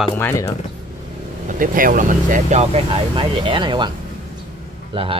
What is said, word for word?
con máy này nữa. Và tiếp theo là mình sẽ cho cái hệ máy rẻ này các bạn, là hệ